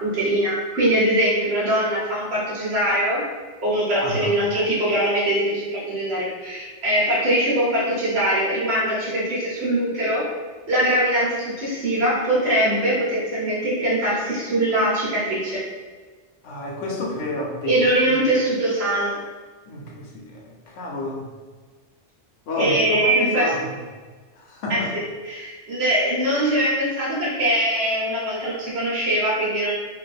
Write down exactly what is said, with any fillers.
uterina. Quindi ad esempio una donna fa un parto cesareo o un'operazione di un altro tipo che hanno medesimo sul parto cesareo, eh, partorisce con parto cesareo, rimane la cicatrice sull'utero, la gravidanza successiva potrebbe potenzialmente impiantarsi sulla cicatrice. Ah, e questo crea... E non in un tessuto sano. Che sì, cavolo. Oh, e questo... eh, sì. Non ci avevo pensato perché una volta non si conosceva, quindi non...